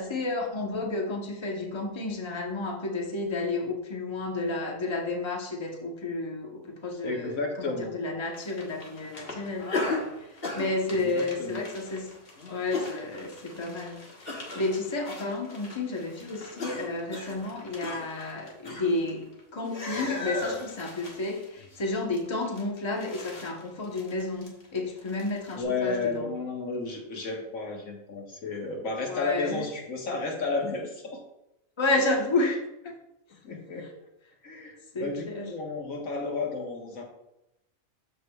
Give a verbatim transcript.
C'est en vogue quand tu fais du camping, généralement, un peu d'essayer d'aller au plus loin de la, de la démarche et d'être au plus, au plus proche de, comment dire, de Exactement, la nature et de la vie euh, naturelle. Mais c'est c'est vrai que exactement. ça, c'est ouais, c'est c'est pas mal. Mais tu sais, en parlant de camping, j'avais vu aussi euh, récemment, il y a des campings, mais ça je trouve que c'est un peu fait. C'est genre des tentes gonflables et ça fait un confort d'une maison. Et tu peux même mettre un chauffage Ouais, dedans. non, j- j'aime pas, j'aime pas. C'est, euh, bah, reste à la maison si Ouais. tu veux ça, reste à la maison. Ouais, j'avoue. Bah, C'est du coup, clair. on reparlera dans un